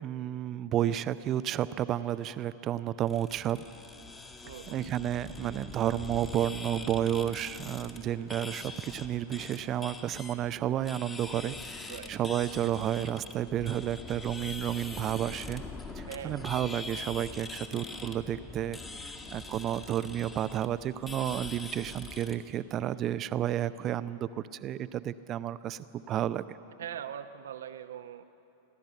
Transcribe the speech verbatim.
উম বৈশাখী উৎসবটা বাংলাদেশের একটা অন্যতম উৎসব। এখানে মানে ধর্ম, বর্ণ, বয়স, আ জেন্ডার সবকিছু নির্বিশেষে আমার কাছে মনে হয় সবাই আনন্দ করে। সবাই জড়ো হয়। রাস্তায় বের হলে একটা রঙিন, রঙিন ভাব আসে। মানে ভালো লাগে সবাইকে একসাথে উৎফুল্ল দেখতে। আ কোনো ধর্মীয় বাধা বা যেকোনো লিমিটেশনকে রেখে তারা যে সবাই এক হয়ে আনন্দ করছে এটা দেখতে আমার কাছে খুব ভালো লাগে। হ্যাঁ, আমারও খুব ভাল লাগে এবং